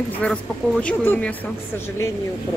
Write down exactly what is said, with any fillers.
За распаковочку ну, мяса. К сожалению,